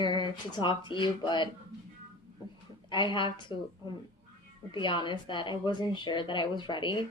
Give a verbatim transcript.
to talk to you, but I have to um, be honest that I wasn't sure that I was ready.